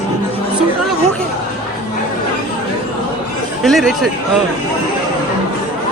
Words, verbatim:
ಇಲ್ಲಿ right side.